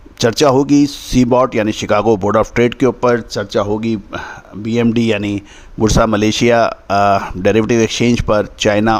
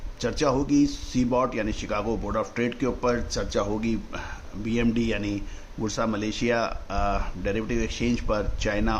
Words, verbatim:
चर्चा होगी सी बॉट यानी शिकागो बोर्ड ऑफ ट्रेड के ऊपर, चर्चा होगी बी एम डी यानी बुर्सा मलेशिया डेरिवेटिव एक्सचेंज पर, चाइना